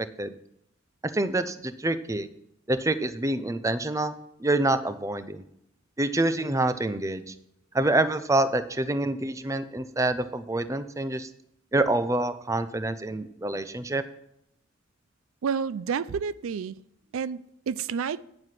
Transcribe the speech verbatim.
expected. I think that's the tricky. The trick is being intentional. You're not avoiding. You're choosing how to engage. Have you ever felt that choosing engagement instead of avoidance changes your overall confidence in relationship? Well, definitely. And it's like